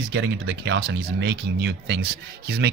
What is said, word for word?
He's getting into the chaos and he's making new things. He's making